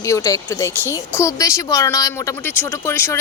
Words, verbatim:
ভিউটা একটু দেখি। খুব বেশি বড় নয়, মোটামুটি ছোট পরিসরে